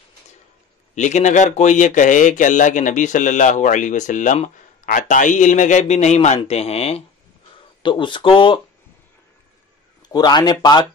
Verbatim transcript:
लेकिन अगर कोई ये कहे कि अल्लाह के नबी सल्लल्लाहु अलैहि वसल्लम अताई इल्म गैब भी नहीं मानते हैं, तो उसको कुरान पाक